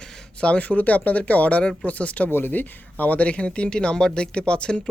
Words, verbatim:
So আমি শুরুতে আপনাদেরকে অর্ডারের প্রসেসটা বলে দিই। আমাদের এখানে তিনটি নাম্বার দেখতে পাচ্ছেন।